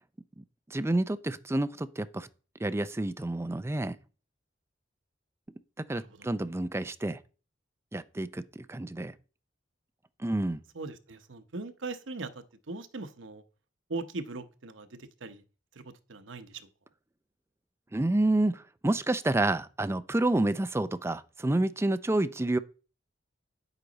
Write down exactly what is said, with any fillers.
自分にとって普通のことってやっぱ、ふやりやすいと思うので、だからどんどん分解してやっていくっていう感じで、うん。そうですね。その分解するにあたって、どうしてもその大きいブロックっていうのが出てきたりすることってのはないんでしょうか？うーん、もしかしたら、あの、プロを目指そうとか、その道の超一流